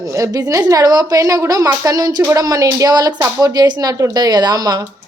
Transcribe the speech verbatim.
Business నడవకపోయినా కూడా మా అక్క నుంచి కూడా మన ఇండియా వాళ్ళకి సపోర్ట్ చేసినట్టు ఉంటుంది కదా అమ్మ.